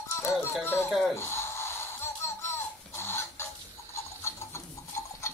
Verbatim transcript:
Go, go, go, go.